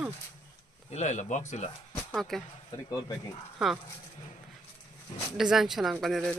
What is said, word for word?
ಇಲ್ಲ ಇಲ್ಲ ಬಾಕ್ಸ್ ಇಲ್ಲ. ಓಕೆ, ಬರೀ ಕವರ್ ಪ್ಯಾಕಿಂಗ್. ಹಾಂ, ಡಿಸೈನ್ ಚೆನ್ನಾಗಿ ಬಂದಿದೆ.